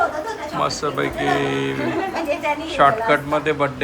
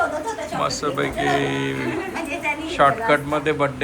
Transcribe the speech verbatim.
मस्तपैकी शॉर्टकट मध्ये बर्थडे